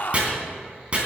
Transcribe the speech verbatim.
(no speech)